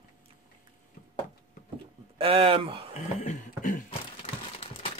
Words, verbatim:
Um,